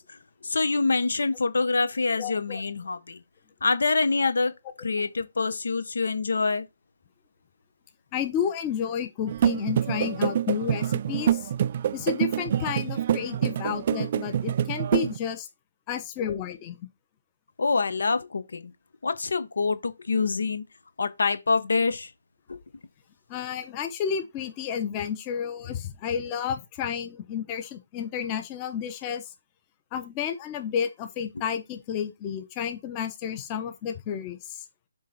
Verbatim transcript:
So you mentioned photography as your main hobby. Are there any other creative pursuits you enjoy? I do enjoy cooking and trying out new recipes. It's a different kind of creative outlet, but it can be just as rewarding. Oh, I love cooking. What's your go-to cuisine or type of dish? I'm actually pretty adventurous. I love trying inter- international dishes. I've been on a bit of a Thai kick lately, trying to master some of the curries.